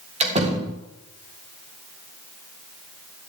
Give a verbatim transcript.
(no speech)